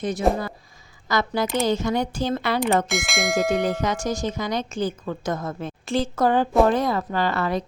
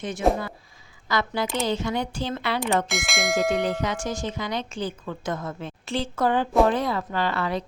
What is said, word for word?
সেই জন্য আপনাকে এখানে থিম অ্যান্ড লক স্ক্রিন যেটি লেখা আছে সেখানে ক্লিক করতে হবে। ক্লিক করার পরে আপনার আরেক